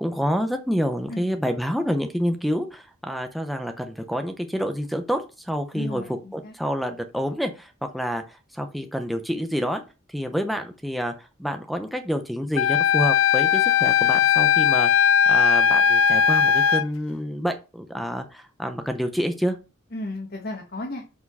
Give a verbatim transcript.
Cũng có rất nhiều những Ừm. cái bài báo rồi những cái nghiên cứu, à, cho rằng là cần phải có những cái chế độ dinh dưỡng tốt sau khi hồi Ừm, phục, chính xác. sau là đợt ốm này, hoặc là sau khi cần điều trị cái gì đó. Thì với bạn thì, à, bạn có những cách điều chỉnh gì cho nó phù hợp với cái sức khỏe của bạn sau khi mà, à, bạn trải qua một cái cơn bệnh, ờ, à, mà cần điều trị hay chưa? Ừm, thực ra là có nha.